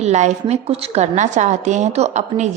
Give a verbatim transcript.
life में कुछ करना चाहते हैं तो अपने